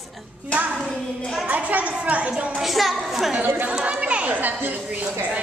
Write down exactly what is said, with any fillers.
Not lemonade. I tried the front. I don't like the front. Lemonade. I have to agree. Okay.